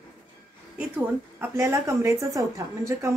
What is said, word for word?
इथून आपल्याला कमरेचा चौथा म्हणजे कम